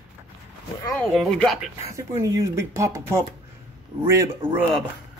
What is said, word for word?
Oh, almost dropped it. I think we're gonna use Big Papa Pump Rib Rub.